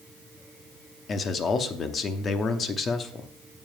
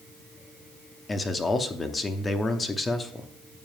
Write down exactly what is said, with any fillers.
As has also been seen, they were unsuccessful.